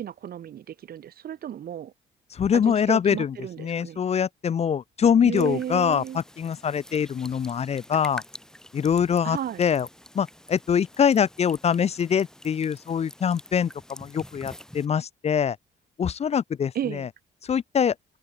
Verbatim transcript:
きな好みにできるんです？それとももそれう味も選べる付けは決まってんですね。るんですかね？そうやってもう、調味料がパッへえ。キングされているものもあれば、色々あっはい。て、ま、えっと、いっかいだけお試しでっていう、そういうキャンペーンとかもよくやってまして、おそらくでええ。すね、そういった